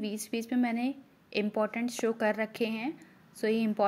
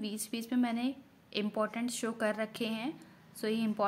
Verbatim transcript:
बीच बीच में मैंने important show कर रखे हैं। सो ये इम्पोर्टेंट